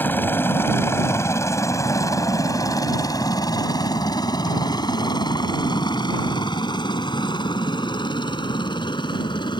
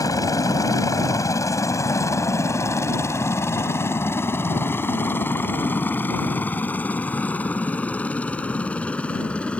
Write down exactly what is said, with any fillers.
(no speech)